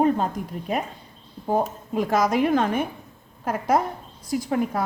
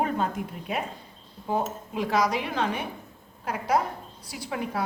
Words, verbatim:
நூல் மாற்றிட்டுருக்கேன். இப்போது உங்களுக்கு அதையும் நான் கரெக்டாக ஸ்டிச் பண்ணி கா